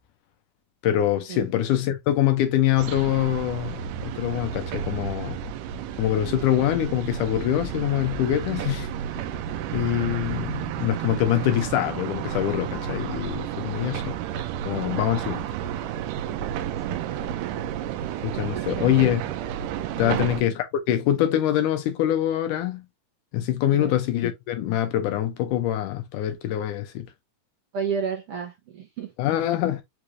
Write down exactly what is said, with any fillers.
Pero sí, Sí. por eso siento como que tenía otro, otro weón, ¿cachai? Como, como conoció otro weón y como que se aburrió así como en juguete, así. Y no es como que mentorizaba, pero como que se aburrió, ¿cachai? Y fue como ya chao. Como vamos al siguiente. Pucha, no sé. Oye, te voy a tener que dejar porque justo tengo de nuevo psicólogo ahora en cinco ¿Ya? minutos, así que yo creo que me voy a preparar un poco para ver qué le voy a decir. Va a llorar. Ah. Ah,